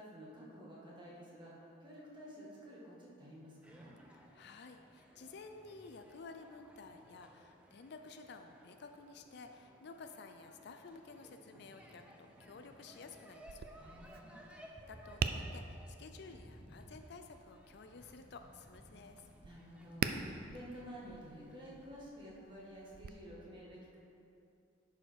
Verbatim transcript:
数の確保が課題ですが、協力体制を作るコツってありますか？はい、事前に役割分担や連絡手段を明確にして、農家さんやスタッフ向けの説明を開くと協力しやすくなります。担当を決めてスケジュールや安全対策を共有するとスムーズです。なるほど。イベント前にどれくらい詳しく役割やスケジュールを決めるべきか